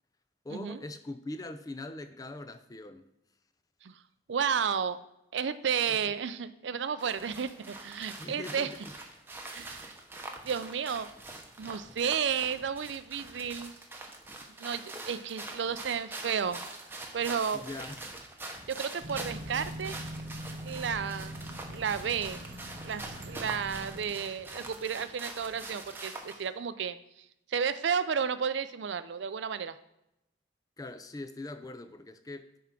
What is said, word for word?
O Ujú. escupir al final de cada oración. Wow, este, empezamos fuerte. Este, Dios mío, no sé, está muy difícil. No, yo- es que los dos se ven feos, pero Ya. yo creo que por descarte, la, la B, la, la de escupir al final de cada oración, porque decía como que se ve feo, pero uno podría disimularlo de alguna manera. Claro, sí, estoy de acuerdo, porque es que